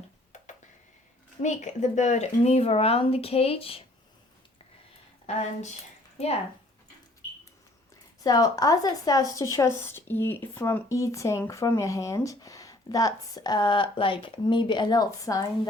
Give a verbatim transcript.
make the bird move around the cage. And yeah. So as it starts to trust you from eating from your hand, that's uh, like maybe a little sign that